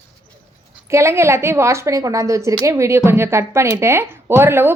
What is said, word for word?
கிழங்கு எல்லாத்தையும் வாஷ் பண்ணி கொண்டாந்து வச்சுருக்கேன். வீடியோ கொஞ்சம் கட் பண்ணிவிட்டேன். ஓரளவு